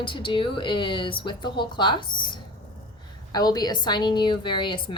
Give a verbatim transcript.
to do is with the whole class, I will be assigning you various